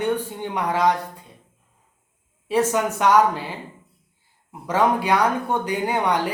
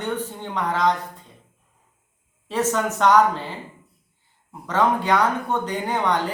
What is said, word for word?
देव सिंह महाराज थे। ये संसार में ब्रह्म ज्ञान को देने वाले